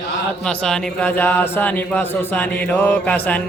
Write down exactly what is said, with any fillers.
आत्मसानि प्रजासानि पशुसानि लोकसानि